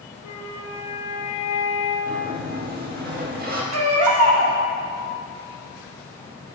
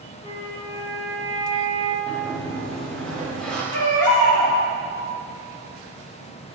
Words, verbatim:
(no speech)